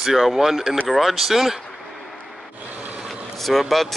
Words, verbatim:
zero one in the garage soon. So we're about